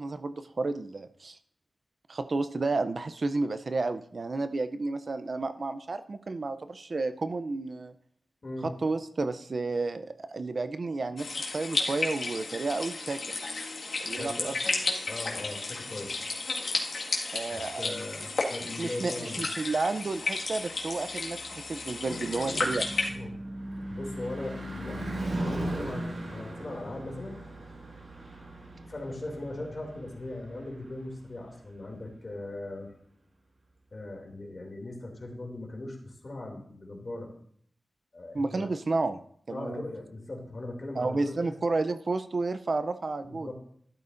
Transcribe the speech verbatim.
نظر برضو في حوار ال- خط وسط ده، انا بحسه لازم يبقى سريع قوي. يعني انا بيعجبني مثلا، انا مع مع- مش عارف، ممكن ما يعتبرش كومون خط امم وسط، بس آه، اللي بيعجبني يعني نفس ستايله شويه وسريع قوي ساكا، اللي بيلعب في تصدق. ارسنال. اه اه ساكا كويس. بس آه، آه ال... مش مش مش اللي عنده الحته، بس هو اخد نفس حته فالفيردي اللي هو سريع. مم. بص هو انا لا، لو هنتكلم عن لو هنتكلم عن العاب مثلا، فانا مش شايف ان هو شا- شرط تبقى سريع. يعني عندك دي بروين مش سريع اصلا، عندك آه آه يعني نيستا تشافي برضه ما كانوش بالسرعه الجباره. آه هما كانوا انت بيصنعوا اه اللي هو كانوا، يعني بالظبط، هو انا بتكلم او على بيستلم دول. الكرة يلف في وسطه ويرفع الرفعة على الجول. بالظبط.